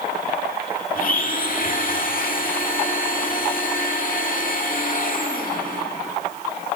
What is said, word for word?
(no speech)